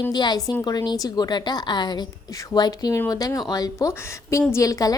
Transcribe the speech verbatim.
cream দিয়ে icing করে নিয়েছি গোটাটা, আর হোয়াইট ক্রিমের মধ্যে আমি অল্প পিঙ্ক জেল কালার